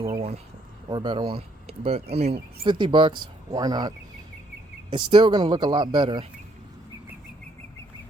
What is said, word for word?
one or a better one. But I mean, fifty bucks, why not? It's still gonna look a lot better